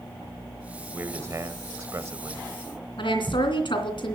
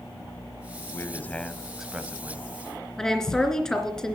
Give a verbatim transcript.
waving his hand expressively. But I am sorely troubled to